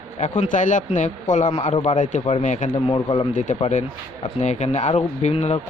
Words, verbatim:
এখন চাইলে আপনি কলাম আরও বাড়াইতে পারবেন, এখানে মোর কলাম দিতে পারেন। আপনি এখানে আরও বিভিন্ন